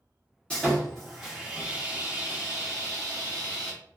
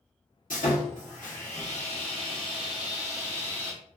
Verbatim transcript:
(no speech)